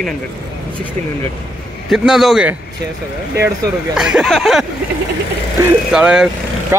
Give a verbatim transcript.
Hundred sixteen hundred कितना दोगे? छः सौ डेढ़ सौ रुपया।